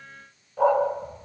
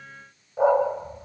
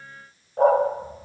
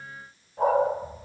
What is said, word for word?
(no speech)